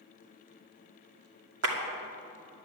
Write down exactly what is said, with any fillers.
(no speech)